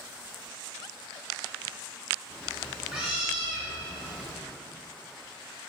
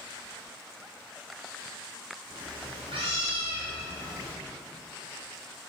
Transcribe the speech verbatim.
(no speech)